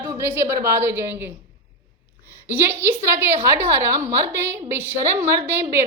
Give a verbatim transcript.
टूटने से बर्बाद हो जाएंगे। ये इस तरह के हड हराम मर्द हैं, बेशर्म मर्द हैं, बे